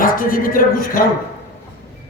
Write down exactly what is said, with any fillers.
রাজনীতিবিদরা ঘুষ খান,